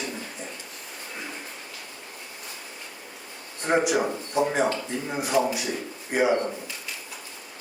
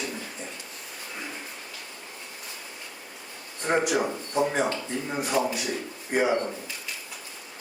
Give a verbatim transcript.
수료증, 본명, 있는 성씨, 위하금